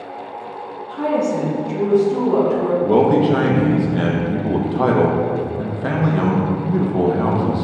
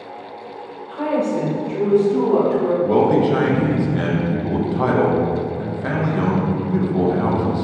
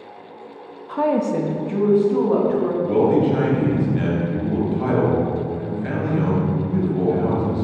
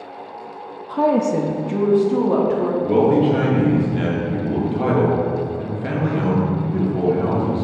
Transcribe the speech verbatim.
Hyacinth drew a stool up to her. Wealthy Chinese and people of title, family-owned, beautiful houses.